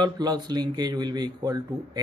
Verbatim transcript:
pulse linkage will be equal to